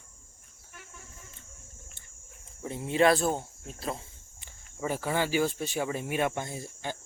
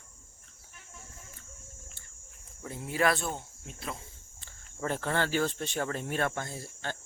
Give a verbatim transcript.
આપણે મીરા જો મિત્રો, આપણે ઘણા દિવસ પછી આપણે મીરા પાસે